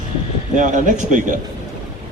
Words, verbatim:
Now, our next speaker